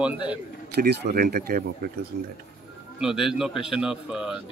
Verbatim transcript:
on there. So it is for rent a cab operators in that? No, there is no question of uh,